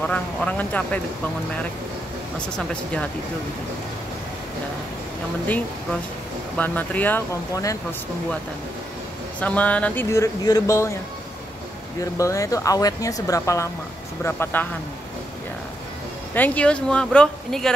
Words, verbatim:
Orang orang kan capek bangun merek, masa sampai sejahat itu gitu. Ya, yang penting proses bahan material, komponen, proses pembuatan, sama nanti durable-nya. Durable-nya itu awetnya seberapa lama, seberapa tahan. Ya, thank you semua, bro. Ini gara